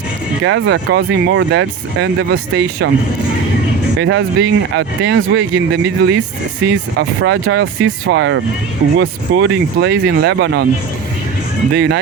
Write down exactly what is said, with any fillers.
Gaza causing more deaths and devastation. It has been a tense week in the Middle East since a fragile ceasefire was put in place in Lebanon. The United